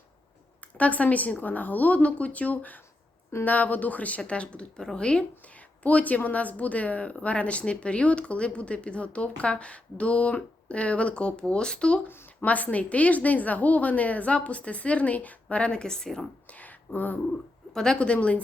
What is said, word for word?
Так самісінько на голодну кутю, на водохреща теж будуть пироги. Потім у нас буде вареничний період, коли буде підготовка до Великого посту, масний тиждень, заговини, запусти, сирний, вареники з сиром. Подекуди млинці.